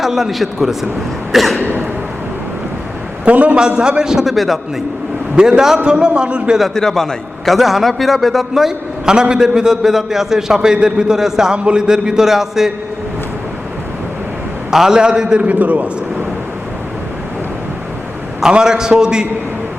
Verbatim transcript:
আল্লাহ নিষেধ করেছেন। কোনো মাযহাবের সাথে বেদাত নেই। বেদাত হলো মানুষ বেদাতিরা বানায়। কাজে হানাফিরা বেদাত নয়, হানাফিদের ভিতর বেদাতে আছে, শাফিঈদের ভিতরে আছে, হাম্বলীদের ভিতরে আছে, আহলে হাদিসদের ভিতরেও আছে। আমার এক সৌদি